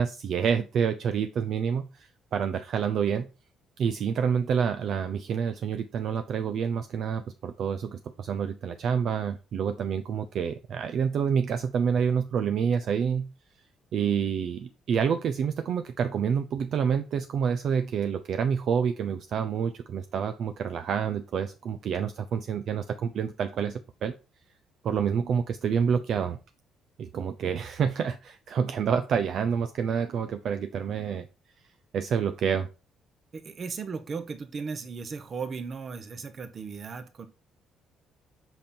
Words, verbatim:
siete, ocho horitas mínimo para andar jalando bien. Y sí, realmente la la mi higiene del sueño ahorita no la traigo bien, más que nada, pues, por todo eso que está pasando ahorita en la chamba. Y luego también como que ahí dentro de mi casa también hay unos problemillas ahí. Y y algo que sí me está como que carcomiendo un poquito la mente es como eso de que lo que era mi hobby, que me gustaba mucho, que me estaba como que relajando y todo eso, como que ya no está función ya no está cumpliendo tal cual ese papel. Por lo mismo como que estoy bien bloqueado. Y como que como que ando batallando más que nada como que para quitarme ese bloqueo. E e ese bloqueo que tú tienes y ese hobby, ¿no? Es esa creatividad con